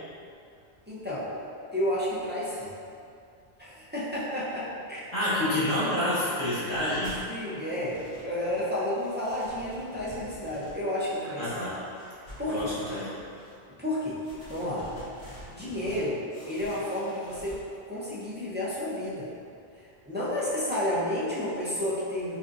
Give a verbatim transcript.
Então, eu acho que traz sim. Ah, que não traz felicidade? Sim, é. A galera falou que falar dinheiro não traz felicidade. Eu acho que traz sim. Ah, não. Eu acho que traz. Por quê? Vamos lá. Dinheiro, ele é uma forma de você conseguir viver a sua vida. Não necessariamente uma pessoa que tem